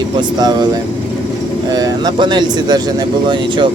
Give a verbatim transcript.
поставили. На панельці навіть не було нічого